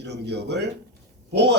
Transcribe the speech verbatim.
이런 기업을 보호할